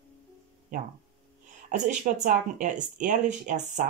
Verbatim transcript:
Ja, also ich würde sagen, er ist ehrlich, er sagt,